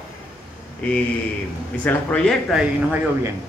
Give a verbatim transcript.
y, y se las proyecta y nos ha ido bien.